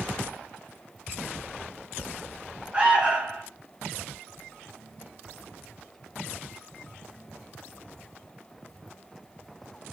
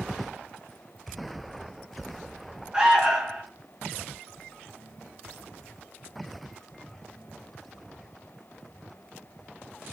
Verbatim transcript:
(no speech)